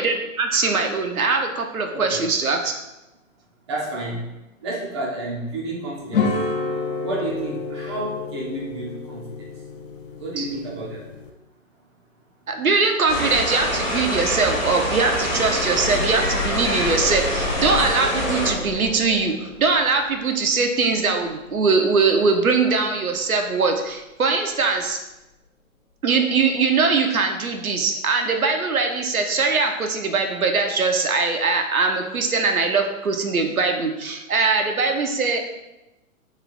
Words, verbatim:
Asking my own. I have a couple of questions to ask. That's fine. Let's look at um, building confidence. What do you think? How can we build confidence? What do you think about that? Building confidence, you have to build yourself up. You have to trust yourself. You have to believe in yourself. Don't allow people to belittle you. Don't allow people to say things that will, will, will, will bring down your self-worth. For instance, you, you you know you can do this, and the Bible rightly said, sorry I'm quoting the Bible, but that's just, I, I, I'm a Christian and I love quoting the Bible. Uh, the Bible said,